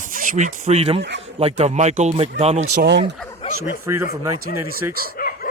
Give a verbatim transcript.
Sweet Freedom, like the Michael McDonald song, Sweet Freedom from nineteen eighty-six.